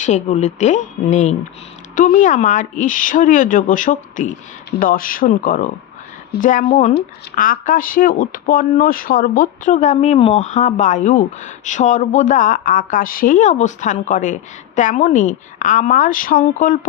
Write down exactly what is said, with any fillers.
সেগুলিতে নেই। তুমি আমার ঈশ্বরীয় যোগশক্তি দর্শন করো। যেমন আকাশে উৎপন্ন সর্বত্রগামী মহাবায়ু সর্বদা আকাশেই অবস্থান করে, তেমনি আমার সংকল্প